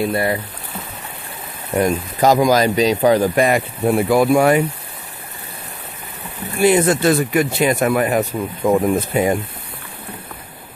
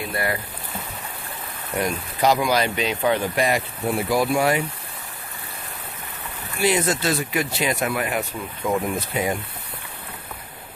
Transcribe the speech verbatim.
in there. And copper mine being farther back than the gold mine means that there's a good chance I might have some gold in this pan.